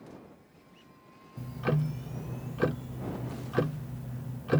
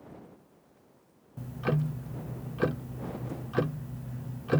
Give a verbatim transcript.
(no speech)